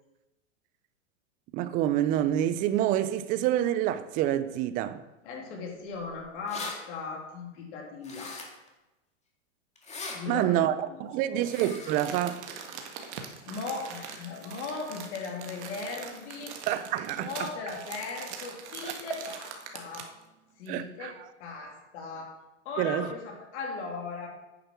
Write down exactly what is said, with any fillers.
Ma come no? Non esi- mo esiste solo nel Lazio la zita. Penso che sia una pasta tipica di là, Ma no, la direttamente. Fede Cetto la fa. Mo, mo te la preservi, mo te la sento, zit e basta, zit e basta. Ora Però- cosa... Allora,